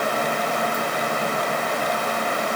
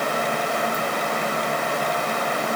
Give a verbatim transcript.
(no speech)